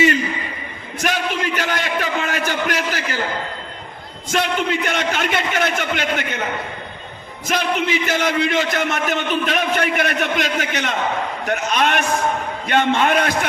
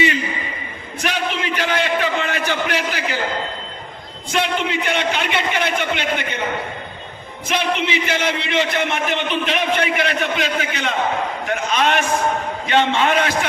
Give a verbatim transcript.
जर तुम्ही त्याला एकटा पाडायचा प्रयत्न केला, जर तुम्ही त्याला टार्गेट करायचा प्रयत्न केला, जर तुम्ही त्याला व्हिडिओच्या माध्यमातून दडपशाही करायचा प्रयत्न केला, तर आज या महाराष्ट्र